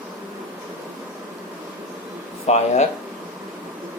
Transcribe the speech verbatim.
fire